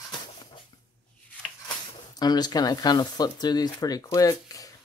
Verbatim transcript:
I'm just going to kind of flip through these pretty quick.